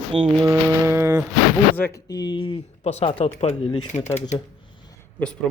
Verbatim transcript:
Wózek i Passata odpaliliśmy, także bez problemu.